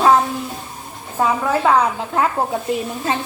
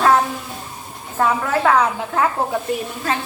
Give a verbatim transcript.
พันสามร้อยบาทนะคะปกติหนึ่งพัน